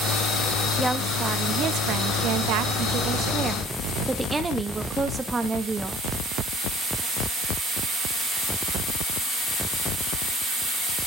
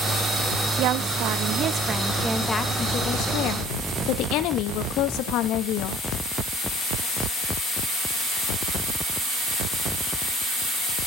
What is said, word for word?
Young Spot and his friends ran back into their square, but the enemy were close upon their heels.